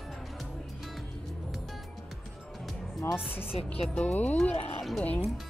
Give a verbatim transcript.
Nossa, esse aqui é dourado, hein?